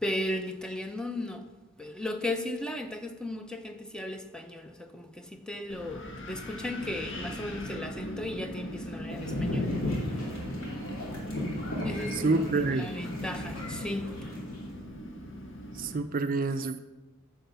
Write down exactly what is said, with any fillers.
pero en italiano no. Lo que sí es la ventaja es que mucha gente sí habla español, o sea, como que sí te lo te escuchan que más o menos el acento y ya te empiezan a hablar en español. Esa es Súper, la ventaja, sí. súper bien, súper